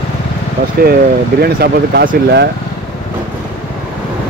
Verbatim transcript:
First biryani சாப்பிட்றதுக்கு காசு இல்லை.